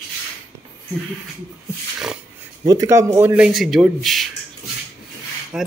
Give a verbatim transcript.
Buti ka mo online si George.